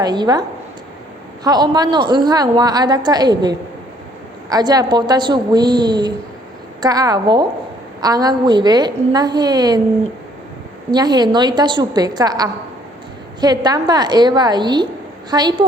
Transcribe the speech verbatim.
iva ha omano'ỹ hag̃ua araka'eve ajapóta chugui ka'avo ág̃a guive ñahenóita chupe ka'a heta mba'e vai ha